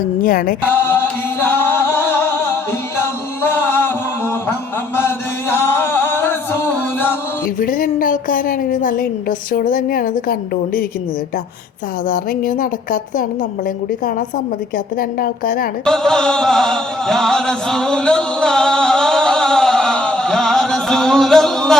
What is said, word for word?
ഭംഗിയാണ്. ഇവിടെ രണ്ടാൾക്കാരാണെങ്കിൽ നല്ല ഇൻട്രസ്റ്റോടെ തന്നെയാണ് ഇത് കണ്ടുകൊണ്ടിരിക്കുന്നത് കേട്ടോ. സാധാരണ ഇങ്ങനെ നടക്കാത്തതാണ്, നമ്മളെയും കൂടി കാണാൻ സമ്മതിക്കാത്ത രണ്ടാൾക്കാരാണ്.